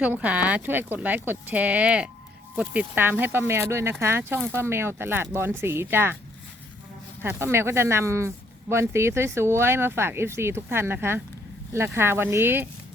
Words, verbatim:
ชมค่ะช่วยกดไลค์กดแชร์กดติดตามให้ป้าแมวด้วยนะคะช่องป้าแมวตลาดบอนสีจ้ะค่ะป้าแมวก็จะนำบอนสีสวยๆมาฝาก เอฟ ซี ทุกท่านนะคะราคาวันนี้